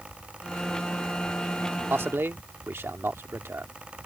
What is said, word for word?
Possibly we shall not return.